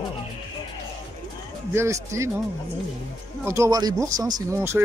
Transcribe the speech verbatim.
Bien l'esti, non. On doit voir les bourses, hein, sinon on se